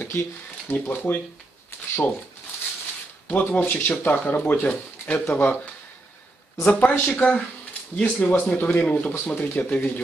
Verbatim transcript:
Таки неплохой шов. Вот в общих чертах о работе этого запальщика. Если у вас нет времени, то посмотрите это видео.